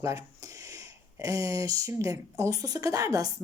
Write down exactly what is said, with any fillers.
Ee, şimdi Ağustos'a kadar da aslında